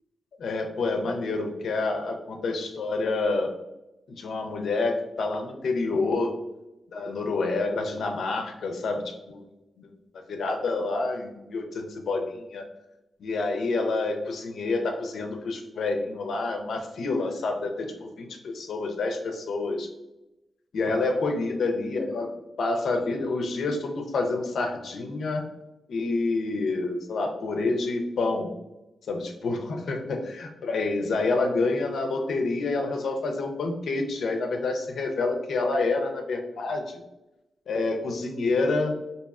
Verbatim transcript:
É, pô, é maneiro, porque é a, conta a história de uma mulher que está lá no interior da Noruega, da Dinamarca, sabe? Tipo, na virada lá em mil e oitocentos e bolinha. E aí ela é cozinheira, tá cozinhando para os velhinhos lá, é uma fila, sabe? Deve ter tipo vinte pessoas, dez pessoas. E aí ela é acolhida ali, ela passa a vida, os dias todo fazendo sardinha e, sei lá, purê de pão, sabe? Tipo, para eles. Aí ela ganha na loteria e ela resolve fazer um banquete. Aí, na verdade, se revela que ela era, na verdade, é, cozinheira